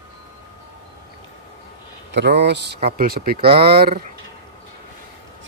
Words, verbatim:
Terus kabel speaker